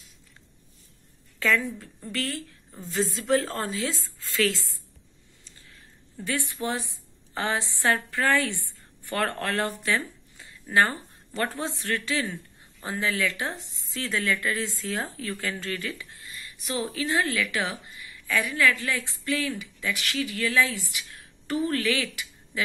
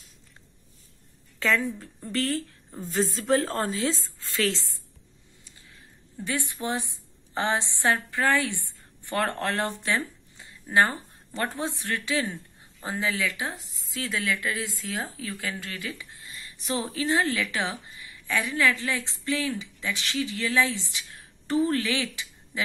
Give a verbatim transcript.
can be visible on his face. This was a surprise for all of them. Now, what was written on the letter? See, the letter is here. You can read it. So, in her letter, Erin Adler explained that she realized too late